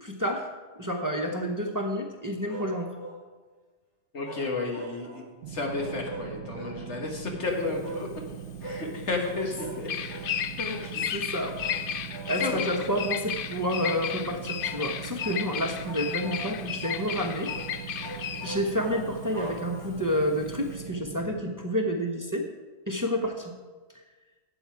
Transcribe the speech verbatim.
plus tard, genre euh, il attendait deux trois minutes et il venait me rejoindre. Ok, ouais, il, il savait faire quoi. Il était en mode je la laisse se calmer un peu. Et après, j'étais. C'est ça. Elle sera déjà trop avancée pour pouvoir euh, repartir, tu vois. Sauf que non, là je pouvais vraiment pas, donc je l'ai re-ramené. J'ai fermé le portail avec un bout de, de truc puisque je savais qu'il pouvait le dévisser et je suis repartie.